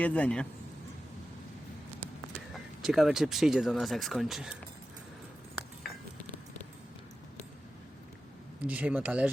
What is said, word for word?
jedzenie. Ciekawe, czy przyjdzie do nas, jak skończy. Dzisiaj ma talerze.